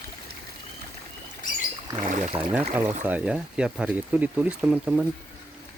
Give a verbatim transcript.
Nah biasanya kalau saya tiap hari itu ditulis teman-teman,